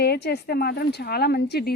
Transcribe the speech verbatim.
stay చేస్తే మాత్రం చాలా మంచి